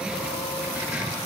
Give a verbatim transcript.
(no speech)